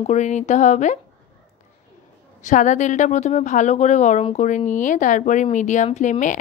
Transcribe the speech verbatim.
করে নিতে হবে। সাদা তেলটা প্রথমে ভালো করে গরম করে নিয়ে তারপরে মিডিয়াম ফ্লেমে